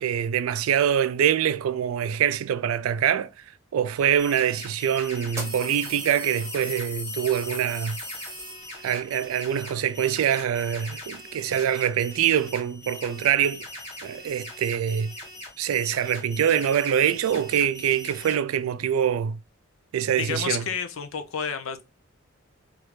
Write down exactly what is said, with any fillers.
eh, demasiado endebles como ejército para atacar, o fue una decisión política que después eh, tuvo alguna, al- al- algunas consecuencias eh, que se haya arrepentido, por, por contrario, eh, este, se, se arrepintió de no haberlo hecho, o qué, qué, qué fue lo que motivó esa Digamos decisión? que fue un poco de ambas,